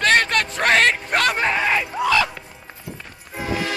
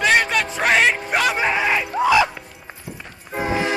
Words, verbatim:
There's a train coming!